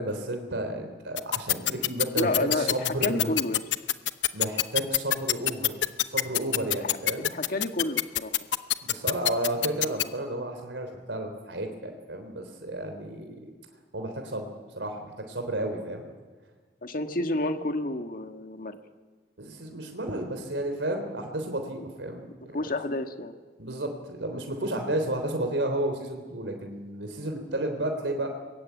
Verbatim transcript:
بس انت انت عشان تركب ده لا محتاج انا اتحكى لي صبر، كله محتاج صبر اوفر، صبر اوفر يعني فاهم. اتحكى لي كله بصراحه. بس انا انا كده كده بفترض ان هو احسن حاجه انا شفتها في حياتي يعني فاهم، بس يعني هو محتاج صبر بصراحه، محتاج صبر قوي فاهم. عشان سيزون واحد كله آه، ملل. بس مش ملل بس يعني فاهم، احداثه بطيئه فاهم. مفهوش احداث يعني. بالظبط، لو مش مفيهوش احداث، هو احداثه بطيئه هو وسيزون اتنين، لكن السيزون التالت بقى تلاقي بقى